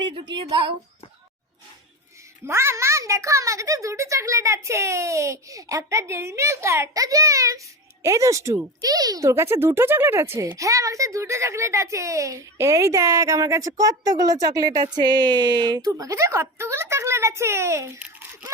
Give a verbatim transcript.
ঢুকিয়ে দাও। মা মা দেখো আমার কাছে দুটো চকলেট আছে, একটা ডেইরি মিল্ক আর একটা জেমস। এই দুষ্টু, কি তোর কাছে দুটো চকলেট আছে? হ্যাঁ আমার কাছে দুটো চকলেট আছে। এই দেখ আমার কাছে কতগুলো চকলেট আছে। তোমার কাছে কতগুলো চকলেট আছে?